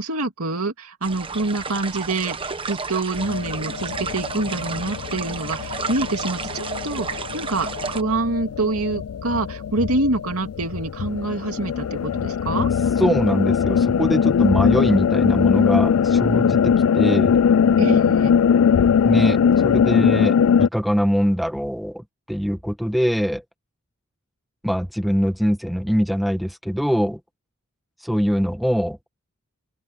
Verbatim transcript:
おそらく、あの、こんな感じでずっと何年も続けていくんだろうなっていうのが見えてしまって、ちょっとなんか不安というか、これでいいのかなっていう風に考え始めたっていうことですか？そうなんですよ。そこでちょっと迷いみたいなものが生じてきて、ええ。ね、それでいかがなもんだろうっていうことで、まあ、自分の人生の意味じゃないですけど、そういうのを